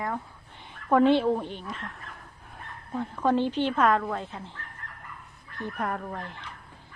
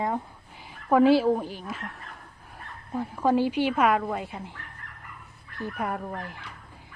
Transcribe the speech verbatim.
แล้วคนนี้อุ๋งอิงค่ะคนนี้พี่พารวยค่ะนี่พี่พารวย